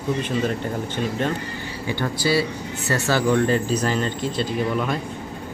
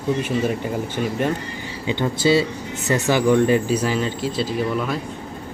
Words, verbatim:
খুবই সুন্দর একটা কালেকশন। এটা এটা হচ্ছে সেসা গোল্ডের ডিজাইন আর কি, যেটিকে বলা হয়।